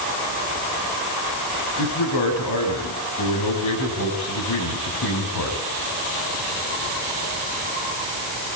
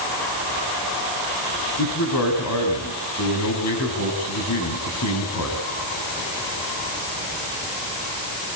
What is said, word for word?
With regard to Ireland, there were no greater hopes of agreement between the parties.